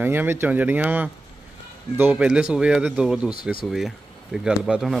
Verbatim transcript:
ਆਈਆਂ ਵਿੱਚੋਂ ਜਿਹੜੀਆਂ ਵਾ ਦੋ ਪਹਿਲੇ ਸੂਬੇ ਆ ਤੇ ਦੋ ਦੂਸਰੇ ਸੂਬੇ ਆ ਤੇ ਗੱਲਬਾਤ ਹੁਣ